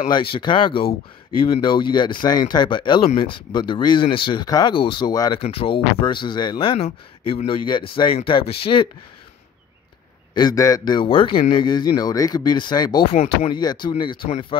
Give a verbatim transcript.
like Chicago, even though you got the same type of elements, but the reason that Chicago is so out of control versus Atlanta, even though you got the same type of shit, is that the working niggas, you know, they could be the same. Both on twenty. You got two niggas twenty-five.